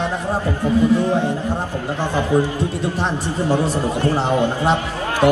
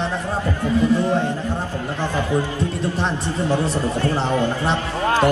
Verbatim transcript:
นะครับผมขอบคุณด้วยนะครับผมแล้วก็ขอบคุณพี่ๆทุกท่านที่ขึ้นมาร่วมสนุกกับพวกเรานะครับ